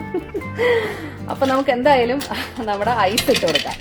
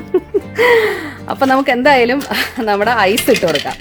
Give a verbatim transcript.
അപ്പം നമുക്ക് എന്തായാലും നമ്മുടെ ഐസ് ഇട്ട് കൊടുക്കാം.